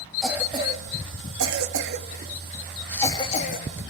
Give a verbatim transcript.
(no speech)